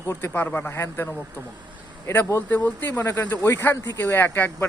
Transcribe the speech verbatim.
করতে পারবা না, হ্যান তেন মুক্তমুখ। এটা বলতে বলতেই মনে করেন যে ওইখান থেকে ওই এক একবার